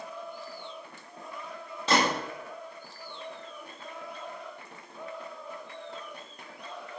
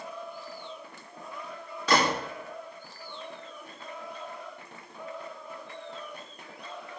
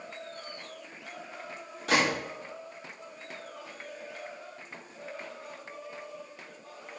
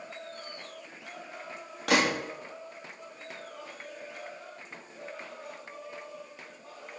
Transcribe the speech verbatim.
(no speech)